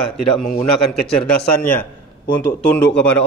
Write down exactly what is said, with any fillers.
tidak menggunakan kecerdasannya untuk tunduk kepada